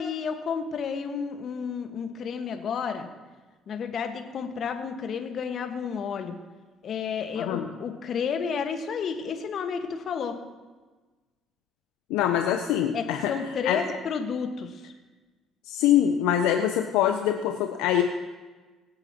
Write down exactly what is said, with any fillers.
aí eu comprei um, um, um creme agora. Na verdade, comprava um creme e ganhava um óleo. É, é, o, o creme era isso aí, esse nome aí que tu falou. Não, mas assim... É que são três é, produtos. Sim, mas aí você pode depois... Aí